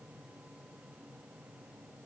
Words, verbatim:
(no speech)